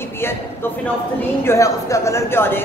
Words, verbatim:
तो फिनोफ्थलीन जो है उसका कलर क्या हो जाएगा?